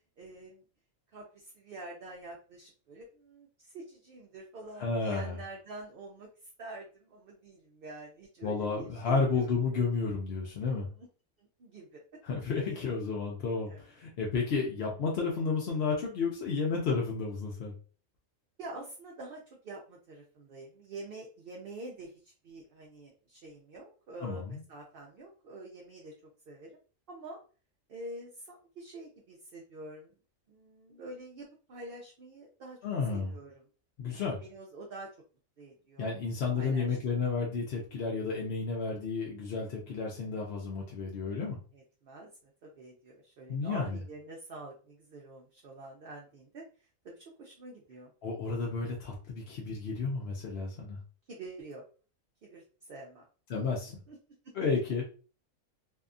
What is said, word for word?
Eee, kaprisli bir yerden yaklaşıp böyle, ımm, seçiciyimdir falan He. diyenlerden olmak isterdim ama değilim yani. Hiç öyle bir Valla her şeyim yok. bulduğumu gömüyorum diyorsun, değil mi? Gibi. Peki o zaman, tamam. Evet. E, peki yapma tarafında mısın daha çok yoksa yeme tarafında mısın sen? Ya, aslında daha çok yapma tarafındayım. Yeme yemeğe de hiçbir, hani, şeyim yok, ııı, Tamam. mesafem yok. Iıı, yemeyi de çok severim ama, eee, sanki şey gibi hissediyorum, ımm, böyle yapıp paylaşmayı daha çok Ha, seviyorum. Yani güzel. beni o o daha çok mutlu ediyor Yani insanların yemeklerine paylaştığımda. verdiği tepkiler ya da emeğine verdiği güzel tepkiler seni daha fazla motive ediyor, öyle mi? Etmez mi? Tabii ediyor. Şöyle bir, "A, Yani. ellerine sağlık, ne güzel olmuş." falan dendiğinde tabii çok hoşuma gidiyor. O orada böyle tatlı bir kibir geliyor mu mesela sana? Kibir yok. Kibir sevmem. Sevmezsin. Peki.